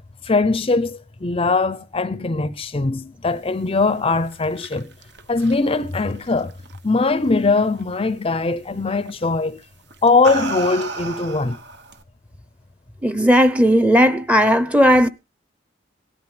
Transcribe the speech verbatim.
Friendships, love, and connections that endure our friendship has been an anchor, my mirror, my guide, and my joy, all rolled into one. Exactly. Let I have to add